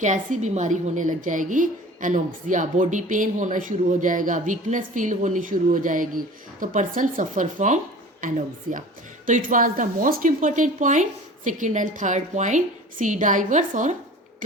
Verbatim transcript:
कैसी बीमारी होने लग जाएगी, एनोक्सिया, बॉडी पेन होना शुरू हो जाएगा, वीकनेस फील होनी शुरू हो जाएगी, तो पर्सन सफ़र फ्रॉम एनोक्सिया। तो it was the most important point, second and third point, C diverse और